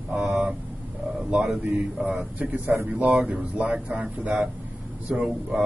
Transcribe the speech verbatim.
Uh, a lot of the uh, tickets had to be logged. There was lag time for that. So. Uh,